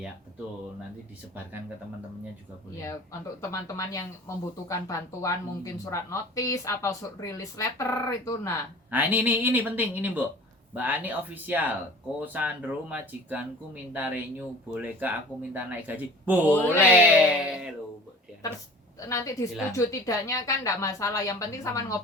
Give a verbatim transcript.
Ya betul, nanti disebarkan ke teman-temannya juga boleh. Ya, untuk teman-teman yang membutuhkan bantuan, hmm. mungkin surat notis atau rilis letter itu, nah. Nah ini ini ini penting ini Mbok. Mbak Ani official, Ko Sandro majikanku minta renew, bolehkah aku minta naik gaji? Boleh. Loh, terus nanti disetujui tidaknya kan enggak masalah, yang penting sama ngobrol.